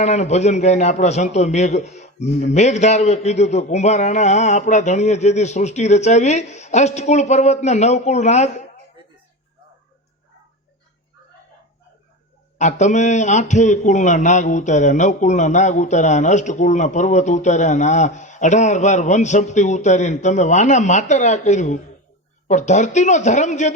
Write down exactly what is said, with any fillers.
ભજન ગાઈને આપણા સંતો મેઘ મેઘધારવે કીધું હતું, કુંભારાણા હા આપણા ધણીએ જેથી સૃષ્ટિ રચાવી અષ્ટકુળ પર્વતના નવકુળ નાગ, આ તમે આઠે કુળના નાગ ઉતાર્યા, નવકુળના નાગ ઉતાર્યા અને અષ્ટકુળના પર્વત ઉતાર્યા ને આ અઢાર બાર વન સંપત્તિ ઉતારીને તમે વાના માતર આ કર્યું, પણ ધરતીનો ધર્મ જે